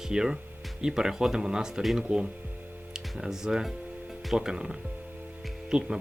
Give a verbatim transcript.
Here і переходимо на сторінку з токенами. Тут ми